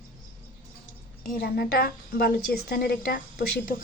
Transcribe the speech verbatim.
এই রান্নাটা বালুচিস্তানের একটা প্রসিদ্ধ